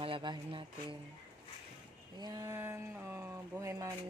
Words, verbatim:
Malabahin natin. Ayan, oh, buhay mami.